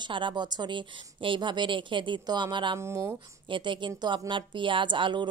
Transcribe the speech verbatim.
সারা বছরই এইভাবে রেখে দিত আমার আম্মু। এতে কিন্তু আপনার পেঁয়াজ আলু